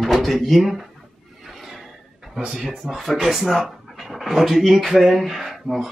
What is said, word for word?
Protein, was ich jetzt noch vergessen habe, Proteinquellen noch